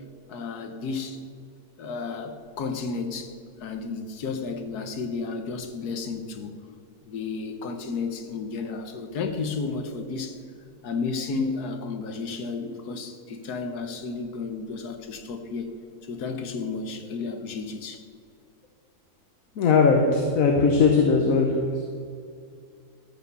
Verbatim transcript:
uh, this uh, continent, and it's just like you can say they are just blessing to the continent in general. So thank you so much for this amazing uh, conversation because the time has really gone. We just have to stop here. So thank you so much. I really appreciate it. All right, I appreciate it as well.